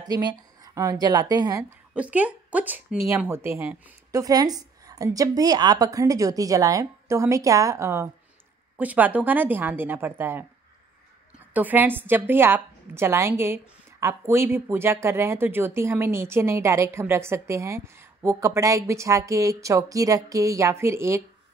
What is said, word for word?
शिवरात्रि में जलाते हैं उसके कुछ नियम होते हैं। तो फ्रेंड्स, जब भी आप अखंड ज्योति जलाएं तो हमें क्या आ, कुछ बातों का ना ध्यान देना पड़ता है। तो फ्रेंड्स, जब भी आप जलाएंगे, आप कोई भी पूजा कर रहे हैं तो ज्योति हमें नीचे नहीं डायरेक्ट हम रख सकते हैं। वो कपड़ा एक बिछा के, एक चौकी रख के, या फिर एक